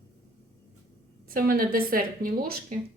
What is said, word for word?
Це в мене десертні ложки.